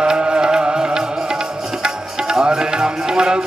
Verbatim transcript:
अरे अमृत